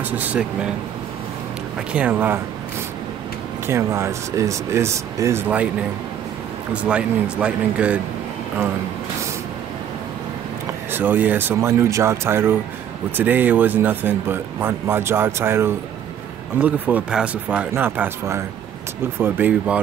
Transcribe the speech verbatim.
This is sick, man. I can't lie. I can't lie. It's is is is lightning. It was lightning. It's lightning good. Um. So yeah. So my new job title. Well, today it wasn't nothing, but my my job title. I'm looking for a pacifier. Not a pacifier. I'm looking for a baby bottle.